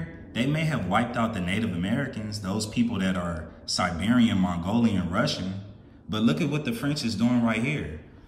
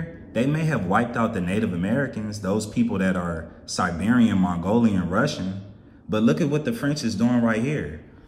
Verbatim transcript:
They may have wiped out the Native Americans, those people that are Siberian, Mongolian, Russian, but look at what the French is doing right here.